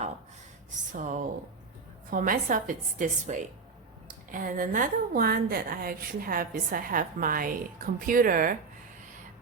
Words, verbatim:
So for myself, it's this way. And another one that I actually have is I have my computer